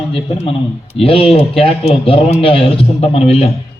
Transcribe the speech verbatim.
అని చెప్పని మనం ఏళ్ళలో కేకలో గర్వంగా ఎరుచుకుంటా మనం వెళ్ళాం.